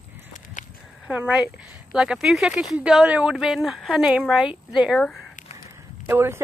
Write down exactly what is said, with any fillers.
Um, right, like a few seconds ago, there would have been a name right there. It would have